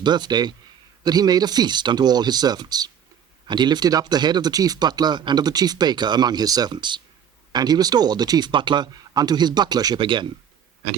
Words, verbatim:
birthday, that he made a feast unto all his servants. And he lifted up the head of the chief butler and of the chief baker among his servants. And he restored the chief butler unto his butlership again,